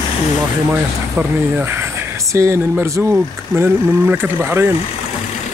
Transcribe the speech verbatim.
والله ما يحضرني يا حسين المرزوق من مملكة البحرين.